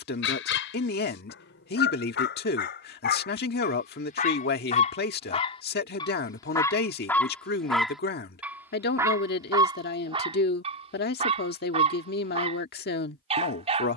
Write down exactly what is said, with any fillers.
but in the end, he believed it too, and snatching her up from the tree where he had placed her, set her down upon a daisy which grew near the ground. I don't know what it is that I am to do, but I suppose they will give me my work soon. Oh, for a